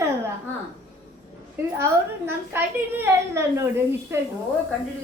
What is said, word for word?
ಅವರು ನಮ್ಮ ಕಂಡಿಡಿದ ನೋಡಿ ಓ ಕಂಡಿಡಿ